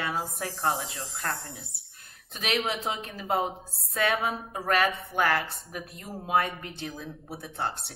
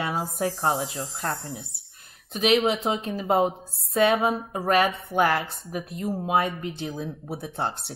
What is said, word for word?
channel Psychology of Happiness. Today we're talking about seven red flags that you might be dealing with a toxic